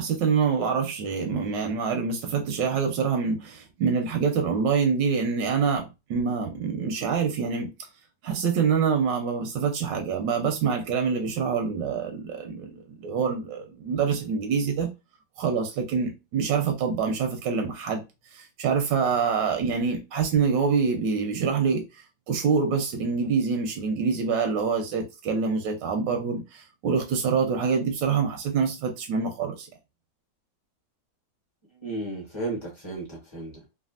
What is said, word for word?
حسيت إن أنا ما باعرفش ما ما ما ما استفدتش أي حاجة بصراحة من من الحاجات الأونلاين دي، لإني أنا ما مش عارف يعني حسيت إن أنا ما ما باستفادش حاجة، ب باسمع الكلام اللي بيشرحه ال ال اللي هو ال المدرس الإنجليزي ده وخلاص، لكن مش عارف أطبّق، مش عارف أتكلم مع حد، مش عارف آآ يعني حاسس إن هو بي بي بيشرح لي قشور بس الإنجليزي، مش الإنجليزي بقى اللي هو إزاي تتكلم وإزاي تعبّر وال والاختصارات والحاجات دي بصراحة ما حسيت إن أنا ما استفدتش منه خالص يعني. إمم، فهمتك، فهمتك، فهمتك.